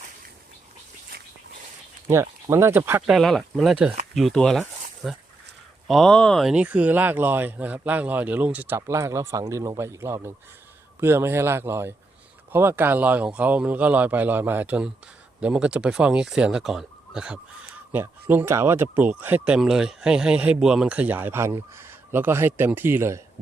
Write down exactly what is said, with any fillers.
เนี่ยมันน่าจะพักได้แล้วล่ะมันน่าจะอยู่ตัวแล้วนะอ๋ออันนี้คือรากลอยนะครับรากลอยเดี๋ยวลุงจะจับรากแล้วฝังดินลงไปอีกรอบหนึ่งเพื่อไม่ให้รากลอยเพราะว่าการลอยของเขามันก็ลอยไปลอยมาจนเดี๋ยวมันก็จะไปฟ้องเอ็กเซียนซะก่อนนะครับเนี่ยลุงกะว่าจะปลูกให้เต็มเลยให้ให้ให้บัวมันขยายพันธุ์แล้วก็ให้เต็มที่เลย